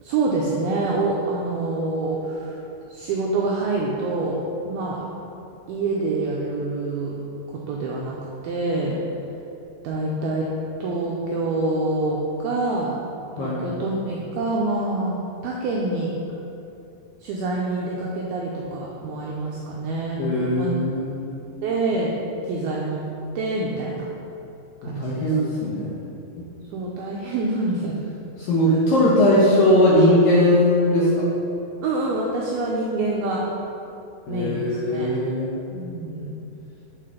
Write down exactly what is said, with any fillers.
そうですね。おあの、仕事が入ると、まあ、家でやることではなくて、だいたい東京か、東京都内か、まあ、他県に取材に出かけたりとかもありますかへね。まあ、え。で、機材持ってみたいな感じ大変ですです。ね。そう、大変なんです。その取る対象は人間ですか？うんうん、私は人間がメインですね。へえ。うん。